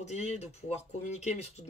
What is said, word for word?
de pouvoir communiquer, mais surtout de